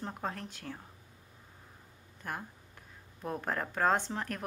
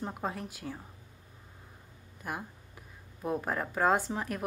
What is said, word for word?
Uma correntinha, ó, tá? Vou para a próxima e vou